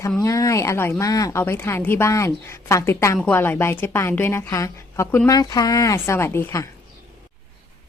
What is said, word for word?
ทำง่ายอร่อยมากเอาไปทานที่บ้านฝากติดตามครัวอร่อยบายเจ๊ปานด้วยนะคะขอบคุณมากค่ะสวัสดีค่ะ